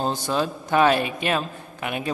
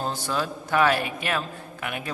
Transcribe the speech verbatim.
ઔષધ થાય. કેમ? કારણ કે